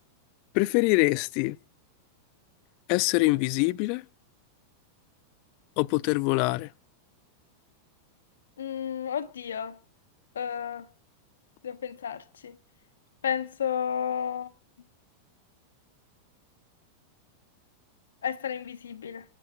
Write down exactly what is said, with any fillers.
Preferiresti essere invisibile o poter volare? Mm, oddio, eh, devo pensarci. Penso essere invisibile.